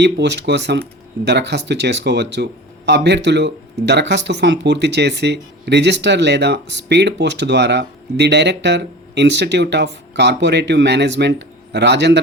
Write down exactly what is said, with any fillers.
ఈ పోస్ట్ కోసం దరఖాస్తు చేసుకోవచ్చు. అభ్యర్థులు దరఖాస్తు ఫామ్ పూర్తి చేసి రిజిస్టర్ లేదా స్పీడ్ పోస్ట్ ద్వారా the director, institute of cooperative management, Rajendra